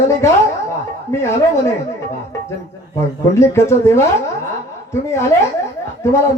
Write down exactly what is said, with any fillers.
मी आलो म्हणे कुंडली खच देवा तुम्ही आले तुम्हाला